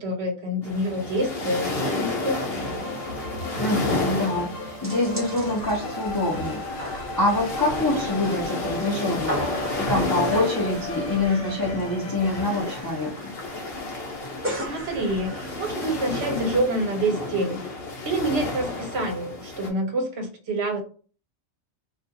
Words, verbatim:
которые координируют действия инструкции. Да. Здесь дежурным кажется удобнее. А вот как лучше выбрать это дежурного? Там по очереди или назначать на весь день одного человека? Смотри, можно назначать дежурного на весь день или менять расписание, чтобы нагрузка распределялась